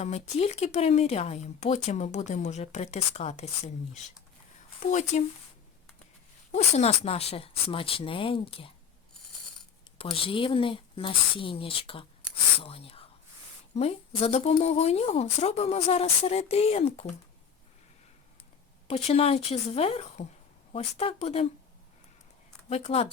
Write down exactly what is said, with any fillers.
Ми тільки переміряємо, потім ми будемо вже притискати сильніше. Потім, ось у нас наше смачненьке, поживне насіннячко соняха. Ми за допомогою нього зробимо зараз серединку. Починаючи зверху, ось так будемо викладати.